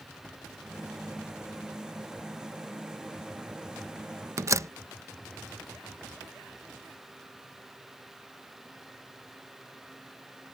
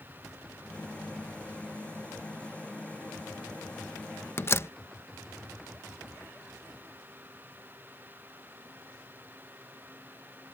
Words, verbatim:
(no speech)